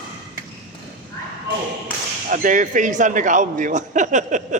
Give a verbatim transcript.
阿姐飛身都搞唔掂啊！